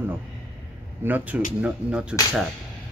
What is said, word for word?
no, not to not not to tap.